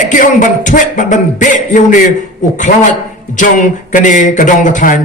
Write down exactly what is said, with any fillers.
cái ông bận thuyết bận bận bệ yêu nè u khao jong cái này cái dong cái thay